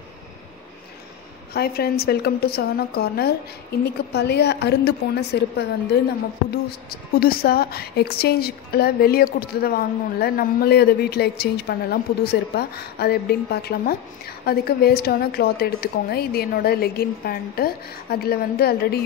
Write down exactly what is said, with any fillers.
Hi friends, welcome to Savana Corner. இன்னைக்கு பழைய அருந்து போன செருப்பை வந்து நம்ம புது புதுசா எக்ஸ்சேஞ்ச்ல வெளிய கொடுத்தத வாங்கணும்ல நம்மளே அத வீட்ல எக்ஸ்சேஞ்ச் பண்ணலாம் புது செருப்பா அது எப்படின்னு பார்க்கலாமா அதுக்கு வேஸ்டான cloth எடுத்துக்கோங்க இது என்னோட லெகின் பேண்ட் அதுல வந்து ஆல்ரெடி